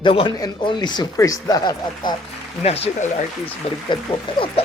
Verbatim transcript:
the one and only superstar at uh, national artist. Baliktad po. Pero